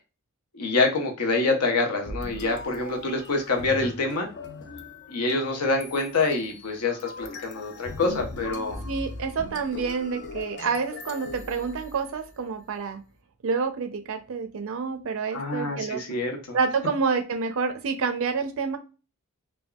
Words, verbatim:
Y ya como que de ahí ya te agarras, ¿no? Y ya, por ejemplo, tú les puedes cambiar el tema y ellos no se dan cuenta y pues ya estás platicando de otra cosa, pero Sí, eso también de que a veces cuando te preguntan cosas como para luego criticarte de que no, pero esto y ah, que sí lo es otro, cierto. trato como de que mejor sí cambiar el tema